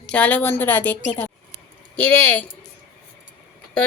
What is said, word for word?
চলো বন্ধুরা দেখতে থাকো। কি রে